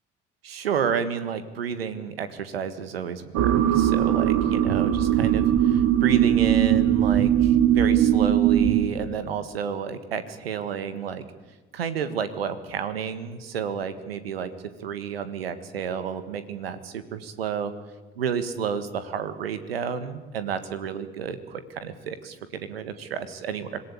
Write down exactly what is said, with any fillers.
Sure, I mean, like, breathing exercises always work, so, like, you know, just kind of breathing in, like, very slowly, and then also, like, exhaling, like, kind of, like, while counting, so, like, maybe, like, to three on the exhale, making that super slow, really slows the heart rate down, and that's a really good quick kind of fix for getting rid of stress anywhere.